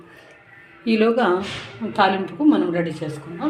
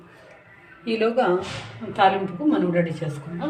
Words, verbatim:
ఈలోగా తాలింపుకు మనం రెడీ చేసుకుందాం.